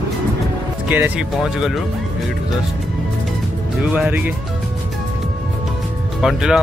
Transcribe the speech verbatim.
केरे आसिक पहुँच गलु जस्ट बाहर के कंटिला